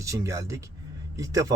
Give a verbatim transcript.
için geldik. İlk defa